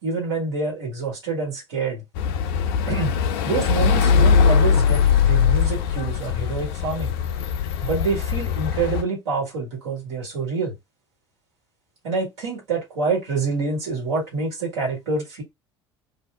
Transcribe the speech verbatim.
even when they are exhausted and scared. Those moments don't always get the music cues or heroic farming, but they feel incredibly powerful because they are so real. And I think that quiet resilience is what makes the character feel